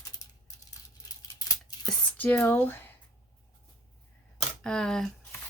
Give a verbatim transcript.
still uh,